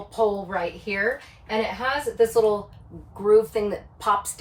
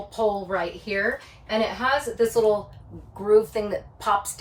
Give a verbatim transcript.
pole right here, and it has this little groove thing that pops down.